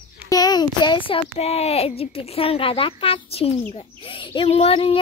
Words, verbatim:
Gente, esse é o pé de pitanga da caatinga. Eu moro em